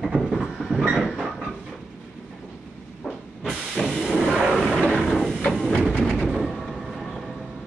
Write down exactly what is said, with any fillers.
(no speech)